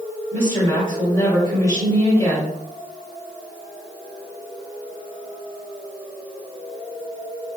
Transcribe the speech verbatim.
Mister Max will never commission me again.